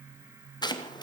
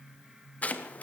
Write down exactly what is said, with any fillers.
(no speech)